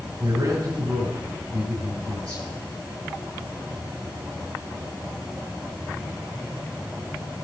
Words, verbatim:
Wherever you look, you will find something.